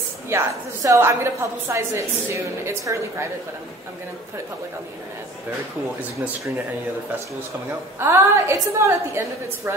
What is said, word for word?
Yeah, so I'm going to publicize it soon. It's currently private, but I'm, I'm going to put it public on the internet. Very cool. Is it going to screen at any other festivals coming up? Uh, it's about at the end of its run.